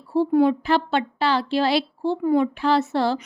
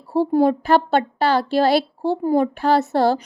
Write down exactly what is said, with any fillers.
खूप मोठा पट्टा किंवा एक खूप मोठा असं